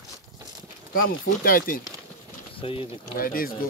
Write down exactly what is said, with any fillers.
Come, full tighten. So you like this go.